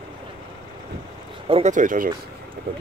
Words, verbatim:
I don't got to H, I just